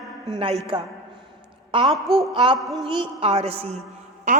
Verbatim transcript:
नायिका। आपू आपू ही आरसी,